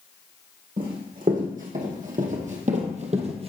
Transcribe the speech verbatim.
(no speech)